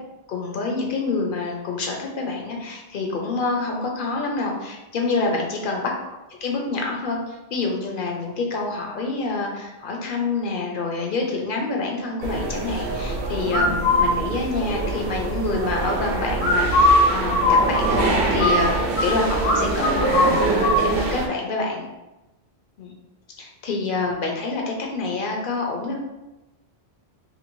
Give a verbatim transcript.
cùng với những cái người mà cùng sở thích với bạn á, thì cũng, ơ, hông có khó lắm đâu. Giống như là bạn chỉ cần bắt những cái bước nhỏ thôi, ví dụ như là những cái câu hỏi, ơ, hỏi thăm nè, rồi, à, giới thiệu ngắn về bản thân của bạn chẳng hạn. Thì, ờ, mình nghĩ á nha, khi mà những người mà ở gần bạn mà, ờ, gặp bạn thì, ờ, kiểu là, họ cũng sẽ cởi mở hơn để mà kết bạn với bạn. Ừm, thì, ờ, bạn thấy là cái cách này á có ổn hông?